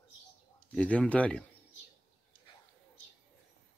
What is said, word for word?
Йдемо далі.